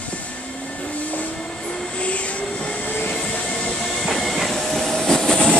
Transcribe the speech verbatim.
(no speech)